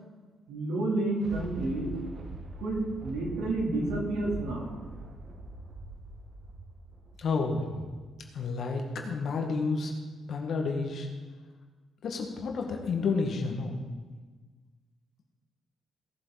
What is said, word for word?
Low-lying countries could literally disappear now. Oh, like Maldives, Bangladesh. That's a part of the Indonesia, no?